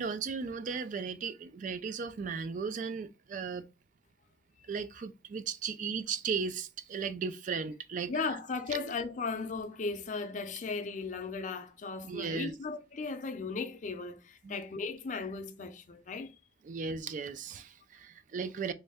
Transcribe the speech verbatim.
Also, you know, there are variety varieties of mangoes, and uh, like who, which t- each taste like different. Like Yeah, such as Alfonso, Kesar, Dasheri, Langada, Chosma. Each yes, variety has a unique flavor that makes mango special, right? yes, yes. Like